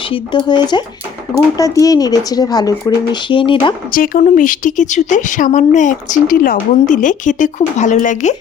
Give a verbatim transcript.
সিদ্ধ হয়ে যায়। গুড়টা দিয়ে নেড়েচেড়ে ভালো করে মিশিয়ে নিলাম। যে কোনো মিষ্টি কিছুতে সামান্য এক চিমটি লবণ দিলে খেতে খুব ভালো লাগে।